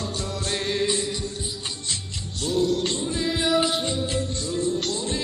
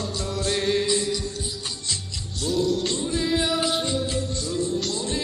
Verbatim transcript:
তরে বহু দূরে আছে তবু মনে